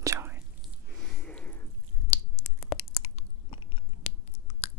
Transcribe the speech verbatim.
Ciao.